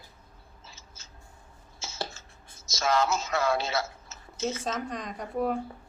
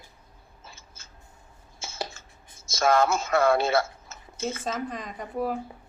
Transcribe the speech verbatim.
สามห้านี่แหละติดสามห้าครับปู